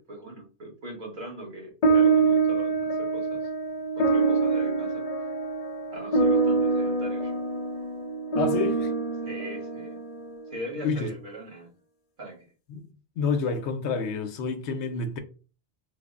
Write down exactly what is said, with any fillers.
Pues bueno, fui fui encontrando que era lo que me gustaba hacer cosas, construir cosas desde casa. Además soy bastante sedentario yo. Ah, sí. Sí, sí. Sí, debería Uy, yo, salir, pero eh, ¿para qué? no, yo al contrario, yo soy que me, me